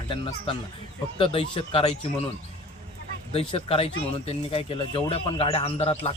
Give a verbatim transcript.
नसताना फक्त दहशत करायची म्हणून दहशत करायची म्हणून त्यांनी काय केलं, जेवढ्या पण गाड्या अंधारात लाग